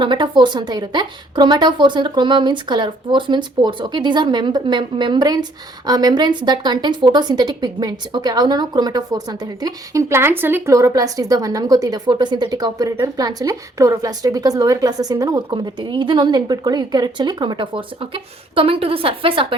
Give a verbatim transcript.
ಕ್ರೊಮೆಟೋಫೋರ್ಸ್ ಅಂತ ಇರುತ್ತೆ. ಕ್ರೊಮೆಟೋಫೋರ್ಸ್ ಅಂದರೆ chroma means colour, force means sports. Okay, these are membranes membranes that contains photosynthetic pigments. Okay, ಅವನ್ನ ನಾವು ಕ್ರೊಮೆಟೋಫೋರ್ಸ್ ಅಂತ ಹೇಳ್ತೀವಿ. ಇನ್ ಪ್ಲಾಂಟ್ಸ್ ಅಲ್ಲಿ ಕ್ಲೋರೋಪ್ಲಾಸ್ಟ್ ಇಸ್ ದ ಒನ್. ನಮ್ಗೆ ಗೊತ್ತಿದೆ ಫೋಟೋಸಿಂಥೆಟಿಕ್ ಆಪರೇಟರ್ ಪ್ಲಾಂಟ್ಸ್ ಅಲ್ಲಿ ಕ್ಲೋರೋಪ್ಲಾಸ್ಟ್, ಬಿಕಾಸ್ ಲೋಯರ್ ಕ್ಲಾಸಸ್ ಇಂದ ಓದ್ಕೊಂಡ್ಬಿಡ್ತೀವಿ. ಇದನ್ನೊಂದು ನೆನ್ಪಿಟ್ಕೊಳ್ಳಿ, ಯುಕ್ಯಾರಿಯೋಟ್ಸ್ ಅಲ್ಲಿ ಕ್ರೊಮೆಟೋಫೋರ್ಸ್. Okay, coming to the surface